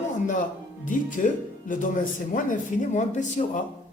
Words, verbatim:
On a dit que le domaine C- infini moins B sur A.